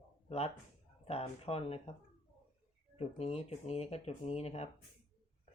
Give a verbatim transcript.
รัดสามท่อนนะครับจุดนี้จุดนี้ก็จุดนี้นะครับ